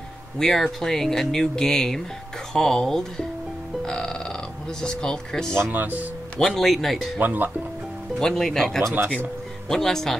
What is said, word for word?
We are playing a new game called... Uh, what is this called, Chris? One last... One late night. One la- One late night, no, that's what the game... One last time.